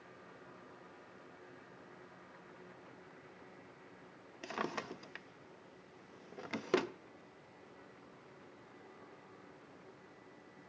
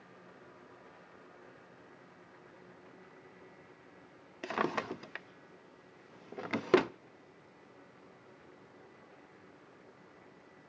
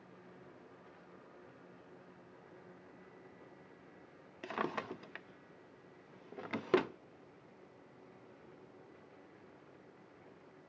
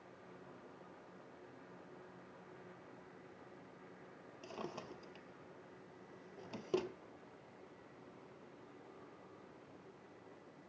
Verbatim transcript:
(no speech)